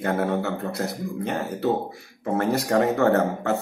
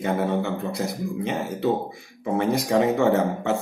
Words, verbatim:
Karena nonton vlog saya sebelumnya, itu pemainnya sekarang itu ada empat